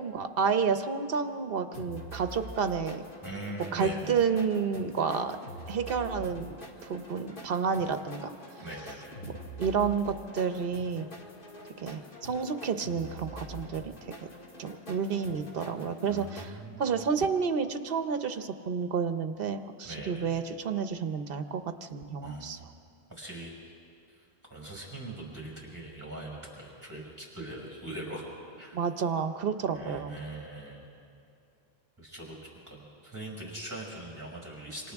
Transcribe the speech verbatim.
뭔가 아이의 성장과 그 가족 간의 뭐 음, 네. 갈등과 해결하는 부분, 방안이라든가 네. 뭐 이런 것들이 되게 성숙해지는 그런 과정들이 되게 좀 울림이 있더라고요. 그래서 사실 선생님이 추천해 주셔서 본 거였는데 확실히 네. 왜 추천해 주셨는지 알 것 같은 영화였어요. 어, 확실히 그런 선생님분들이 되게 영화에 맡으면 조예가 깊으세요, 의외로. 맞아, 네, 네, 그렇더라고요. 네. 그래서 저도 좀 약간 선생님들이 추천해주는 영화들 리스트